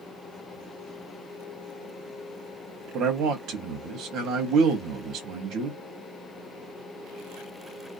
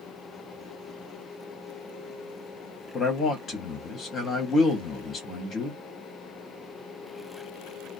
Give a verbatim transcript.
But I want to know this, and I will know this, mind you.